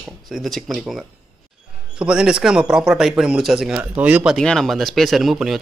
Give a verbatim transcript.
So இதை check பண்ணிக்கோங்க. So பார்த்தீங்கன்னா டிஸ்க்கு நம்ம ப்ராப்பராக டைப் பண்ணி முடிச்சாச்சுங்க. ஸோ இது பார்த்தீங்கன்னா நம்ம அந்த ஸ்பேஸை ரிமூவ் பண்ணி